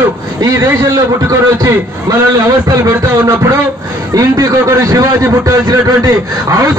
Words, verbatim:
ఈ దేశంలో పుట్టుకొని వచ్చి మనల్ని అవస్థలు పెడతా ఉన్నప్పుడు ఇంటికొకరు శివాజీ పుట్టాల్సినటువంటి అవసరం